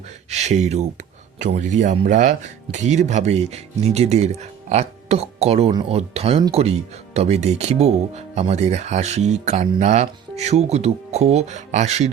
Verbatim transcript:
সেই রূপ। যদি আমরা ধীরভাবে নিজেদের আত্মকরণ অধ্যয়ন করি তবে দেখিব আমাদের হাসি, কান্না, সুখ, দুঃখ, আশীর্বাদ